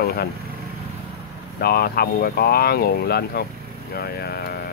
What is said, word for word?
màn hình đo thông coi có nguồn lên không, rồi à,